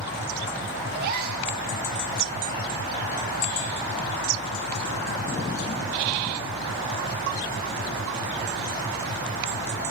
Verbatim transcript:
(no speech)